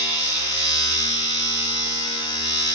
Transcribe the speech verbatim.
(no speech)